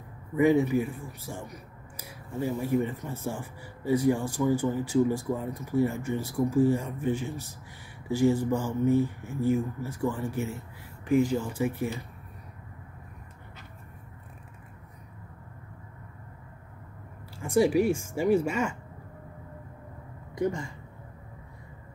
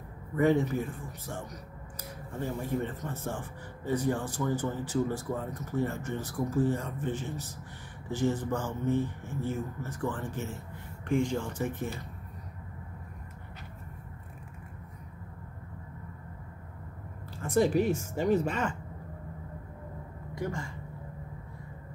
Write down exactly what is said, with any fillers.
Red is beautiful, so I think I'm gonna keep it for myself. This year, twenty twenty-two. Let's go out and complete our dreams, complete our visions. This year is about me and you. Let's go out and get it. Peace, y'all. Take care. I said peace. That means bye. Goodbye.